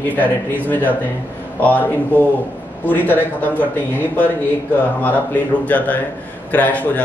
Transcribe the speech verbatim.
की टेरिटरीज में जाते हैं और इनको पूरी तरह ख़त्म करते हैं। यहीं पर एक हमारा प्लेन रुक जाता है, क्रैश हो जाता है।